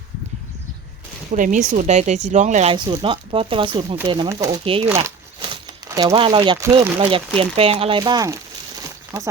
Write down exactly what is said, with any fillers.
ผู้ใดมีสูตรใดเตยสิร้องหลายๆสูตรเนาะเพราะแต่ว่าสูตรของเตยนะมันก็โอเคอยู่ล่ะแต่ว่าเราอยากเพิ่มเราอยากเปลี่ยนแปลงอะไรบ้างเขา